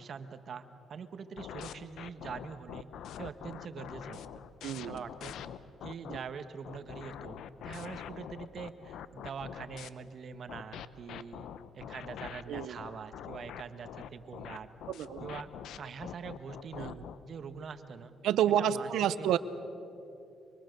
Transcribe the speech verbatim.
शांतता आणि कुठेतरी सुरक्षेची जाणीव होणे हे अत्यंत गरजेचं आहे. मला वाटतं की ज्यावेळेस रुग्ण घरी येतो त्यावेळेस कुठेतरी ते दवाखान्यामधले म्हणा की एखाद्याचा हं, रडण्याचा हं. आवाज किंवा एखाद्याचं ते गोंगाट हो ना. किंवा ह्या साऱ्या गोष्टी ना हं. जे रुग्ण असतं ना किंवा तो त्याच्या वास पण मानसिक असतो.